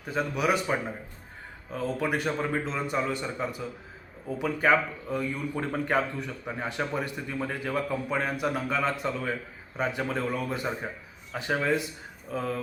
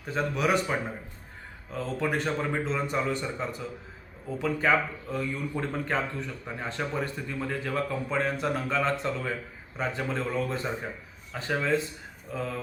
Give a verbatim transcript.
त्याच्यात भरच पडणार आहे. ओपन रिक्षा परमिट धोरण चालू आहे सरकारचं. ओपन कॅब येऊन कोणी पण कॅब घेऊ शकतं आणि अशा परिस्थितीमध्ये जेव्हा कंपन्यांचा नंगानाच चालू आहे राज्यामध्ये ओला उबेर सारख्या, अशा वेळेस